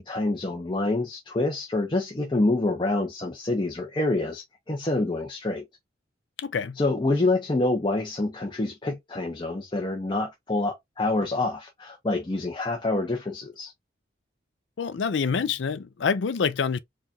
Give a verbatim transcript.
time zone lines twist or just even move around some cities or areas instead of going straight. Okay. So, would you like to know why some countries pick time zones that are not full hours off, like using half hour differences? Well, now that you mention it, I would like to under-